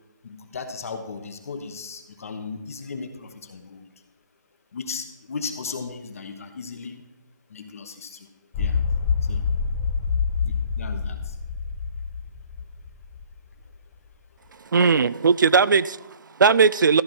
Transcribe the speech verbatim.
That is how gold is. Gold is you can easily make profit on gold, which which also means that you can easily make losses too. Yeah. So yeah, that's that. Hmm. Okay, that makes that makes a lot.